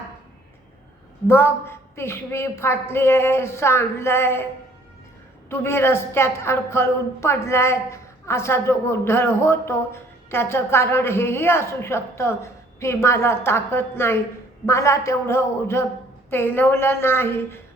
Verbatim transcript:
बघ पिशवी फाटली आहे, सांडलंय, तुम्ही रस्त्यात अडखळून पडलाय, असा जो गोंधळ होतो त्याचं कारण हेही असू शकतं की मला ताकद नाही, मला तेवढं ओझं पेलवलं नाही,